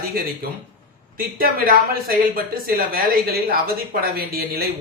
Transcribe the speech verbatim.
அதிகரிக்கும். திட்டமிடாமல் செயல்பட்டு சில வேலைகளில் அவதிப்பட வேண்டிய நிலை